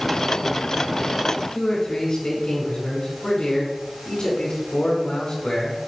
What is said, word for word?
Two or three state game preserves for deer, each at least four miles square,